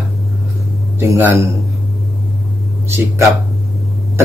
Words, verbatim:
dengan sikap